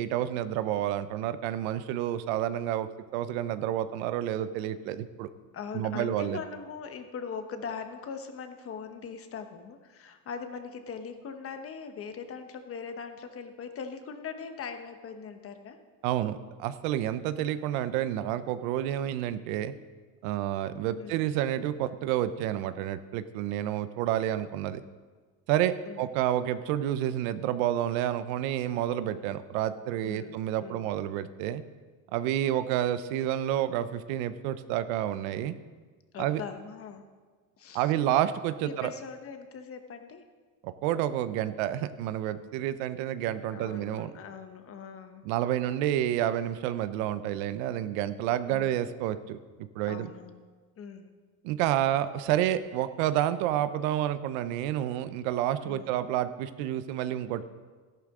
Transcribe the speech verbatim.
ఎనిమిది అవర్స్ నిద్రపోవాలంటున్నారు. కానీ మనుషులు సాధారణంగా ఒక ఆరు అవర్స్ గాని నిద్రపోతున్నారో లేదో తెలియట్లేదు ఇప్పుడు. అవును. మొబైల్ అంటే వల్లే. మనము ఇప్పుడు ఒక దాని కోసమని ఫోను తీస్తాము. అది మనకి తెలియకుండానే వేరే దాంట్లోకి, వేరే దాంట్లోకెళ్ళిపోయి తెలియకుండానే టైం అయిపోయిందంటారా? అవును. అస్సలు ఎంత తెలియకుండా అంటే నాకొక రోజు ఏమైందంటే ఆహ్, వెబ్ హ్మ్. సీరీస్ అనేటివి కొత్తగా వచ్చాయన్నమాట నెట్‌ఫ్లిక్స్‌లో నేను చూడాలి అనుకున్నది. సరే హ్మ్. ఒక, ఒక ఎపిసోడ్ చూసేసి నిద్రపోదాంలే అనుకోని మొదలుపెట్టాను. రాత్రి హ్మ్. తొమ్మిది అప్పుడు హ్మ్. మొదలుపెడితే అవి ఒక సీజన్‌లో ఒక పదిహేను ఎపిసోడ్స్ దాకా ఉన్నాయి. అవి, అబ్బా! ఆ! అవి లాస్ట్‌కొచ్చే తర ఎపిసోడ్ ఎంతసేపండి? ఒక్కోటి ఒక్కొక్క గంట. మనకు వెబ్ సీరీస్ అంటేనే గంట ఉంటది మినిమం. అవునవును. అవును. ఆ! నలభై నుండి యాభై నిమిషాల మధ్యలో ఉంటాయిలెండి. అది గంటలాగా గూడా హ్మ్. వేసుకోవచ్చు. ఇప్పుడు అయితే అవునవును. హ్మ్. ఇంకా సరే ఒక్క దాంతో ఆపుదాం అనుకున్న నేను ఇంకా లాస్ట్‌కొచ్చే హ్మ్. లోపల ఆ ట్విస్ట్ చూసి మళ్ళీ ఇంకోటి